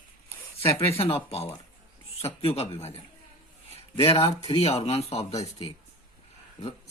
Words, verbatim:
Separation of power, शक्तियों का विभाजन। There are three organs of the state,